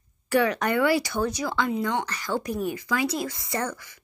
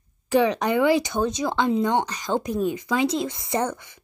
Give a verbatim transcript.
Girl, I already told you I'm not helping you. Find it yourself.